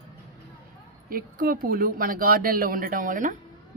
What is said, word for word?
ఎక్కువ పూలు మన గార్డెన్లో ఉండటం వలన